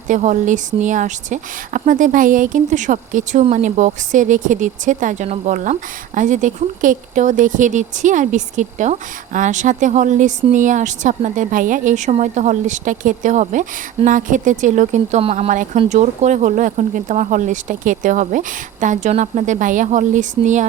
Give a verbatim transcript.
Horlicks নিয়ে আসছে। আপনাদের ভাইয়াই কিন্তু সব কিছু মানে বক্সে রেখে দিচ্ছে, তার জন্য বললাম। আর যে দেখুন কেকটাও দেখিয়ে দিচ্ছি আর বিস্কিটটাও, আর সাথে হরলিক্স নিয়ে আসছে আপনাদের ভাইয়া। এই সময় তো হরলিক্সটা খেতে হবে, না খেতে চাইলেও কিন্তু আমার এখন জোর করে হলো, এখন কিন্তু আমার হরলিক্সটা খেতে হবে, তার জন্য আপনাদের ভাইয়া হরলিক্স নিয়ে